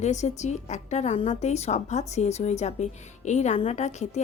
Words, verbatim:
এসেছি, একটা রান্নাতেই সব ভাত শেষ হয়ে যাবে। এই রান্নাটা খেতে